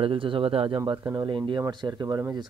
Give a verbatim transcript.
दिल से स्वागत है। आज हम बात करने वाले इंडिया मार्ट शेयर के बारे में, जिसका